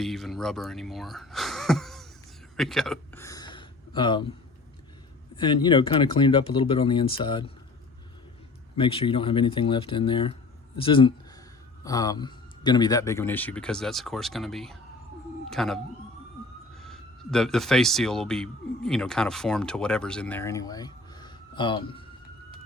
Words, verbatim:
even rubber anymore. There we go. Um, and, you know, kind of clean it up a little bit on the inside. Make sure you don't have anything left in there. This isn't um, going to be that big of an issue because that's, of course, going to be kind of, the, the face seal will be, you know, kind of formed to whatever's in there anyway. Um,